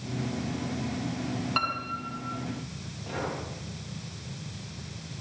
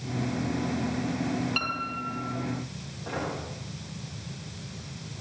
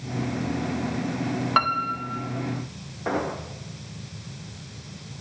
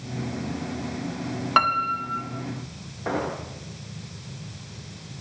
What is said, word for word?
(no speech)